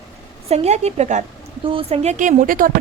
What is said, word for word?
संज्ञा के प्रकार। तो संज्ञा के मोटे तौर पर